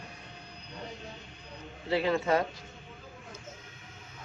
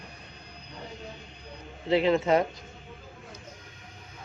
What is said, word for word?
এখানে থাক।